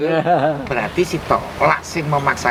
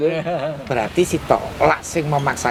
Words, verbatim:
Berarti si tolak sing memaksa